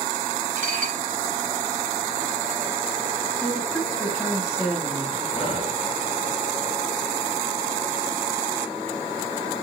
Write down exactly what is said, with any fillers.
quick return sailing.